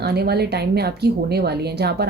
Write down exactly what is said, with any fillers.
आने वाले टाइम में आपकी होने वाली हैं, जहाँ पर